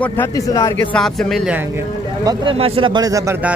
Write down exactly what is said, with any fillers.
अठतीस हजार के हिसाब से मिल जाएंगे बकरे माशाल्लाह बड़े जबरदस्त।